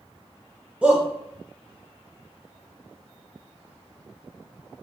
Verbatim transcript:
Oh!